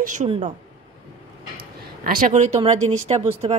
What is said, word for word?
শূন্য। আশা করি তোমরা জিনিসটা বুঝতে পারছো।